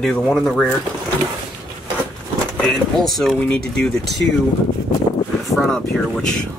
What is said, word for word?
Do the one in the rear, and also we need to do the two in the front up here, which